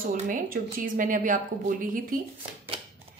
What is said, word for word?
Soul में जो चीज़ मैंने अभी आपको बोली ही थी।